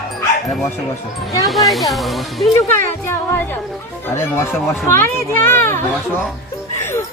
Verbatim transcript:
আরে বসো বসো যাও ঘরে যাও বিলু কারা যাও ঘরে যাও আরে বসো বসো আরে যাও বসো